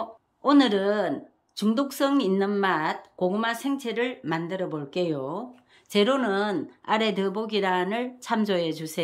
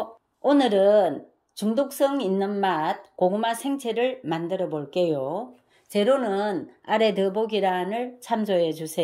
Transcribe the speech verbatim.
오늘은 중독성 있는 맛 고구마 생채를 만들어 볼게요. 재료는 아래 더보기란을 참조해 주세요.